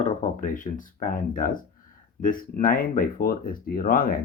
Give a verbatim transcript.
of operations span does. This nine by four is the wrong answer.